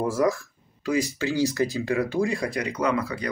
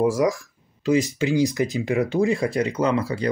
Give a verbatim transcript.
то есть при низкой температуре, хотя реклама, как я